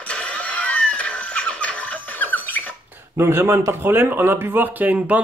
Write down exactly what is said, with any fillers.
Donc vraiment pas de problème. On a pu voir qu'il y a une bande